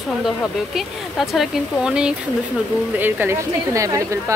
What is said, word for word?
পছন্দ হবে। ওকে, তাছাড়া কিন্তু অনেক সুন্দর সুন্দর দুল এর কালেকশন এখানে অ্যাভেলেবেল